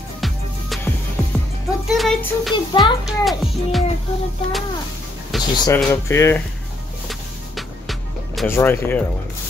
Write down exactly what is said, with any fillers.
But then I took it back right here. Put it back. Did you set it up here? It's right here.